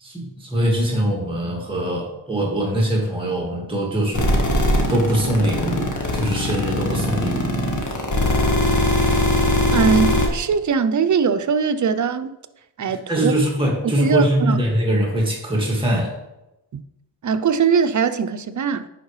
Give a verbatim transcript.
所以之前我们和我我那些朋友，我们都就是都不送礼物，就是生日都不送礼物。嗯，是这样，但是有时候又觉得，哎，但是图就是会就是图个热过生日的闹，那个人会请客吃饭。啊，过生日的还要请客吃饭啊。